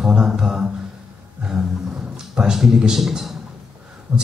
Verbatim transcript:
Paula ein paar ähm, Beispiele geschickt.